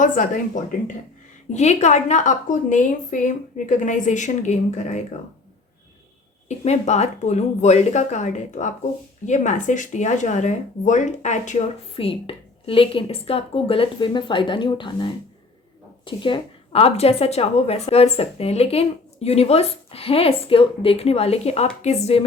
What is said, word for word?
बहुत ज़्यादा इम्पॉर्टेंट है। ये कार्ड ना आपको नेम, फेम, रिकग्नाइजेशन गेन कराएगा। एक मैं बात बोलूँ, वर्ल्ड का कार्ड है तो आपको ये मैसेज दिया जा रहा है वर्ल्ड एट योर फीट, लेकिन इसका आपको गलत वे में फ़ायदा नहीं उठाना है, ठीक है। आप जैसा चाहो वैसा कर सकते हैं, लेकिन यूनिवर्स है इसके देखने वाले कि आप किस वे में